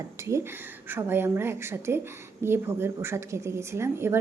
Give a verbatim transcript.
ধুয়ে সবাই আমরা একসাথে গিয়ে ভোগের প্রসাদ খেতে গেছিলাম। এবার